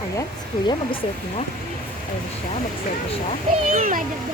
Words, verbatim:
Ayan, si Kuya mag-set na. Ayan siya, mag-set na siya.